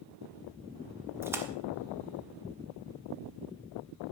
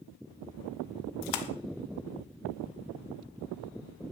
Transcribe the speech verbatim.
(no speech)